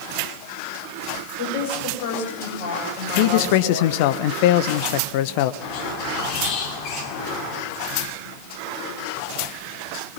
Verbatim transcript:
He disgraces himself and fails in respect for his fellows.